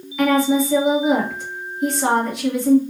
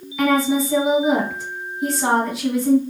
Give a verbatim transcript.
And as Messala looked, he saw that she was in